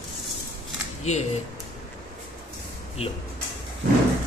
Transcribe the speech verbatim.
ये लो।